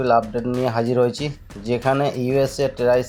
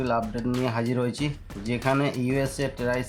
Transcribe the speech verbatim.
update নিয়ে হাজির হয়েছি, যেখানে ইউএসএ ট্রাই